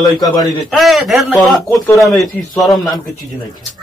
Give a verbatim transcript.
लड़का बाड़ी रे ए ढेर न कूद तोरा में थी शर्म नाम के चीज नहीं है।